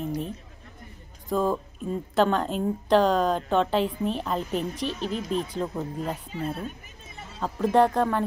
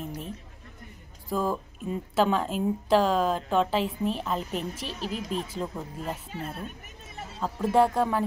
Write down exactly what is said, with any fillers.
అయింది. సో ఇంత ఇంత టార్టాయిస్ని వాళ్ళు పెంచి ఇవి బీచ్లోకి వదిలేస్తున్నారు. అప్పుడు దాకా మనకి